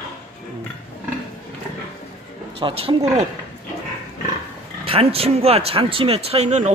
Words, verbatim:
자, 참고로 단침과 장침의 차이는